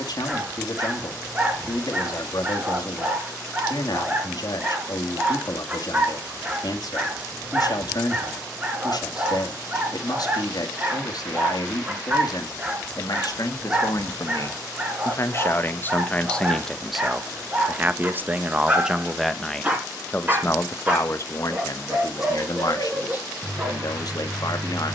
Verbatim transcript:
The challenge to the jungle. Steve is our brother Gabriel. Hear now and judge, O ye people of the jungle. Answer. Who shall turn him? Who shall stay? It must be that previously I have eaten poison, and my strength is going from me. Sometimes shouting, sometimes singing to himself, the happiest thing in all the jungle that night, till the smell of the flowers warned him that he was near the marshes, and those lay far beyond